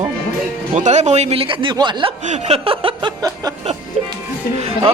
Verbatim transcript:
Punta na, bumibili ka, di mo alam.